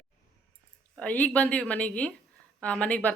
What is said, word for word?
ಈಗ ಬಂದೀವಿ ಮನೆಗೆ ಮನೆಗೆ ಬರ್ತಾ